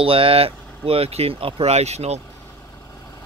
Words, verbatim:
There, working, operational.